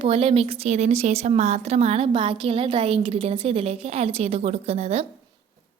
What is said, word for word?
പോലെ മിക്സ് ചെയ്തതിന് ശേഷം മാത്രമാണ് ബാക്കിയുള്ള ഡ്രൈ ഇൻഗ്രീഡിയൻസ് ഇതിലേക്ക് ആഡ് ചെയ്ത് കൊടുക്കുന്നത്.